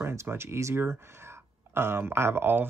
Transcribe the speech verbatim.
It's much easier. Um, I have all